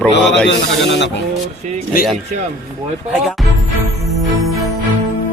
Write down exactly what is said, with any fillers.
Promo guys. Nakaganon ako. Ayan. Buhay pa.